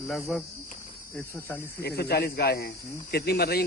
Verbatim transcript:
लगभग एक सौ चालीस एक सौ चालीस गाय हैं। कितनी मर रही है?